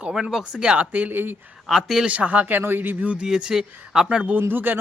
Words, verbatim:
comment বক্সে গিয়ে আতেল এই আতেল সাহা কেন এই রিভিউ দিয়েছে, আপনার বন্ধু কেন